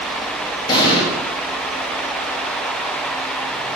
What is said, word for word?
(no speech)